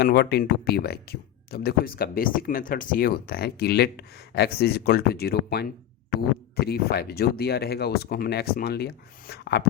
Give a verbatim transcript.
Convert into P by Q. तो अब देखो इसका बेसिक मेथड्स ये होता है कि late x is equal to zero point two three five, जो दिया रहेगा उसको हमने एक्स मान लिया। आप